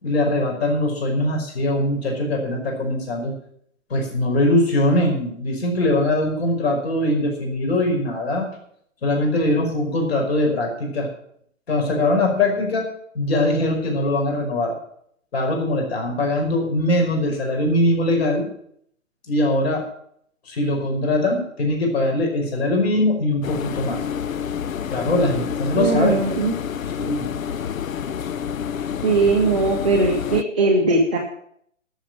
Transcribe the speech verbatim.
y le arrebatan los sueños así a un muchacho que apenas está comenzando, pues no lo ilusionen. Dicen que le van a dar un contrato indefinido y nada, solamente le dieron fue un contrato de práctica. Cuando sacaron las prácticas, ya dijeron que no lo van a renovar. Claro, como le estaban pagando menos del salario mínimo legal, y ahora, si lo contratan, tienen que pagarle el salario mínimo y un poquito más. Claro, la gente no lo sabe. Sí, no, pero es que el detalle